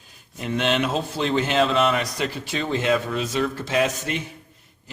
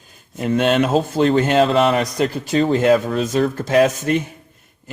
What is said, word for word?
And then hopefully we have it on our sticker too. We have a reserve capacity